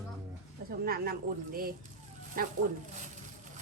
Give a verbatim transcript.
ผสมน้ำน้ำอุ่นดิน้ำอุ่น